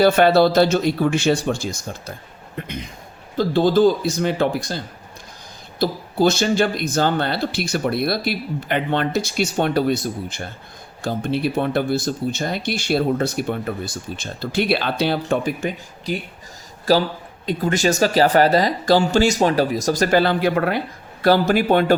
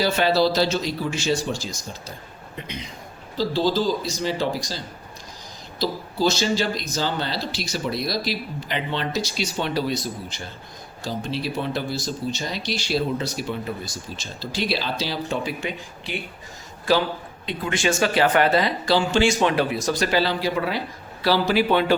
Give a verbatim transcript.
का फ़ायदा होता है जो इक्विटी शेयर्स परचेज करता है। तो दो दो इसमें टॉपिक्स हैं। तो क्वेश्चन जब एग्ज़ाम में आया तो ठीक से पढ़िएगा कि एडवांटेज किस पॉइंट ऑफ व्यू से पूछा है, कंपनी के पॉइंट ऑफ व्यू से पूछा है कि शेयर होल्डर्स के पॉइंट ऑफ व्यू से पूछा है। तो ठीक है, आते हैं अब टॉपिक पे कि कम इक्विटी शेयर्स का क्या फ़ायदा है कंपनीज पॉइंट ऑफ व्यू। सबसे पहले हम क्या पढ़ रहे हैं, कंपनी पॉइंट ऑफ